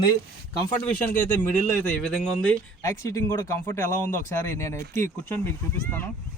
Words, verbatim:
Comfort విషయానికి అయితే మిడిల్లో అయితే ఈ విధంగా ఉంది. బ్యాక్ సీటింగ్ కూడా కంఫర్ట్ ఎలా ఉందో ఒకసారి నేను ఎక్కి కూర్చొని మీకు చూపిస్తాను.